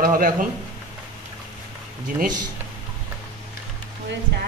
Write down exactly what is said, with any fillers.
হবে এখন জিনিস